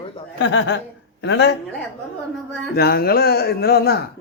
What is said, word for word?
എന്നാണ് ഞങ്ങള് ഇന്നലെ വന്നാ